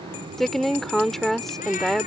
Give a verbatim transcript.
thickening, contrast, and diapason.